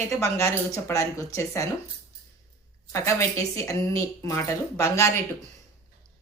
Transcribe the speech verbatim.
అయితే బంగారు చెప్పడానికి వచ్చేసాను. పక్క పెట్టేసి అన్ని మాటలు బంగారేటు